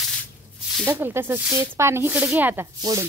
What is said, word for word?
ढकल तसंच तेच पाणी इकडे घे आता ओढून.